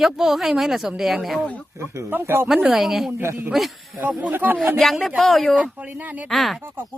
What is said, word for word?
ยกโป้ให้ไหมล่ะสมแดงเนี่ยต้องขอบมันเหนื่อยไงขอบคุณข้อมูลยังได้โป้อยู่อ่า